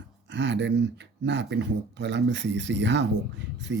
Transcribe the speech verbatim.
ห้าเดินหน้าเป็นหกถอยหลังเป็นสี่ สี่ ห้า หก สี่